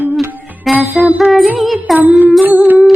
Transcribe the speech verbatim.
రసభరితము